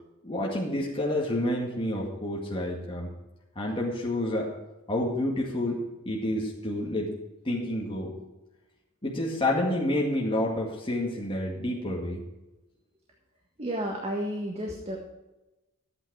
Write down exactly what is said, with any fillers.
Watching these colors reminds me of quotes like um, Anthem shows uh, how beautiful it is to let thinking go, which has suddenly made me lot of sense in a deeper way. Yeah, I just uh,